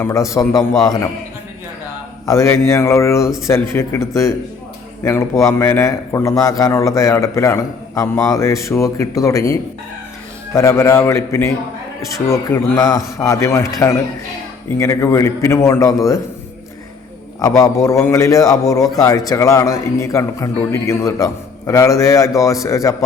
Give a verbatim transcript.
നമ്മുടെ സ്വന്തം വാഹനം. അത് കഴിഞ്ഞ് ഞങ്ങളൊരു സെൽഫിയൊക്കെ എടുത്ത് ഞങ്ങളിപ്പോൾ അമ്മേനെ കൊണ്ടുവന്നാക്കാനുള്ള തയ്യാറെടുപ്പിലാണ്. അമ്മ അത് ഷൂ ഒക്കെ ഇട്ട് തുടങ്ങി. പരപരാ വെളുപ്പിന് ഷൂ ഒക്കെ ഇടുന്ന ആദ്യമായിട്ടാണ് ഇങ്ങനെയൊക്കെ വെളുപ്പിന് പോകേണ്ട വന്നത്. അപ്പോൾ അപൂർവങ്ങളിൽ അപൂർവ കാഴ്ചകളാണ് ഇനി കണ്ടു കണ്ടുകൊണ്ടിരിക്കുന്നത് കേട്ടോ. ഒരാൾ ഇതേ ദോശ ചപ്പാത്തി